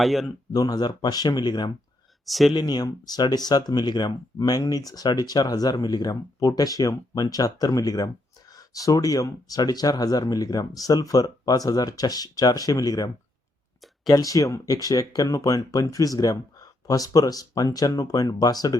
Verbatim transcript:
iron दोन हजार पाचशे मिलीग्रॅम, सेलेनियम साडेसात मिलीग्रॅम, मॅंगनीज साडेचार हजार मिलीग्रॅम, पोटॅशियम पंच्याहत्तर मिलीग्रॅम, सोडियम साडेचार हजार मिलीग्रॅम, सल्फर पाच हजार चारशे मिलीग्रॅम, कॅल्शियम एकशे एक्क्याण्णव पॉईंट पंचवीस ग्रॅम, फॉस्फरस पंच्याण्णव पॉईंट बासष्ट